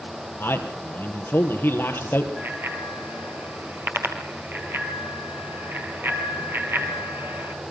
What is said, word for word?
I, if only he lashes out.